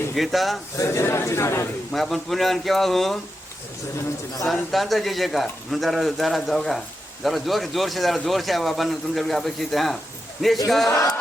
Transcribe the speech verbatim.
गीता मग आपण पुण्याहून केव्हा होऊन संतांचा जे जे का म्हणून जरा जरा जाऊ का जरा जोर जोरशे जरा जोरशे आपण तुमच्याकडे अपेक्षित आहे. हा निष्काम